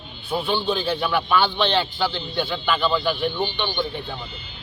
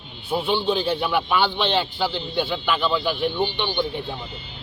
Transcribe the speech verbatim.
শোষণ করে খাইছে। আমরা পাঁচ ভাই একসাথে বিদেশের টাকা পয়সা সে লুণ্ঠন করে খাইছে আমাদের।